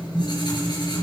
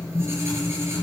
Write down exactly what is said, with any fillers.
(no speech)